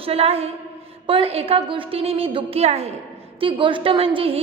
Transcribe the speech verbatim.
कुशल आहे, पण एका गोष्टीने मी दुःखी आहे. ती गोष्ट म्हणजे ही